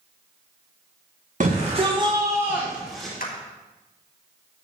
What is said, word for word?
(no speech)